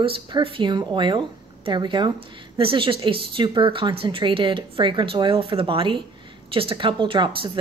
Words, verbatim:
Rose perfume oil. There we go. This is just a super concentrated fragrance oil for the body. Just a couple drops of this.